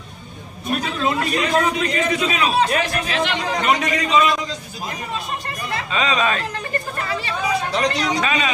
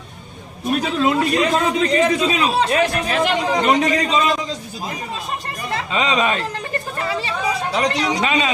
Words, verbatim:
তুমি যদি লন্ডিগিরি করো তুমি কেস দিছো কেন? লন্ডিগিরি করো। হ্যাঁ ভাই তাহলে তুই না না